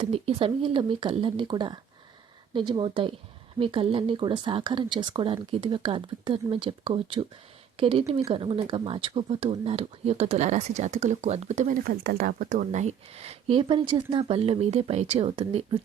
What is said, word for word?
చెప్తుంది. ఈ సమయంలో మీ కళ్ళన్నీ కూడా నిజమవుతాయి. మీ కళ్ళన్నీ కూడా సాకారం చేసుకోవడానికి ఇది ఒక అద్భుతం అని చెప్పుకోవచ్చు. కెరీర్ని మీకు అనుగుణంగా మార్చుకోబోతూ ఉన్నారు. ఈ యొక్క తులారాశి జాతకులకు అద్భుతమైన ఫలితాలు రాబోతూ ఉన్నాయి. ఏ పని చేసినా పనిలో మీదే పైచే అవుతుంది.